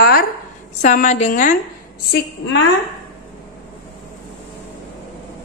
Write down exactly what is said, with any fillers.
R sama dengan sigma